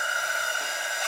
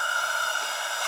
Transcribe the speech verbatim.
(no speech)